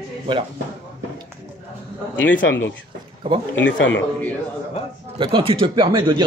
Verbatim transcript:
Voilà. On est femmes donc. Comment? On est femmes. Quand tu te permets de dire